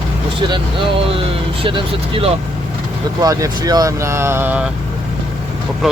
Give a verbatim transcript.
siedemset kilo dokładnie przyjąłem na po prostu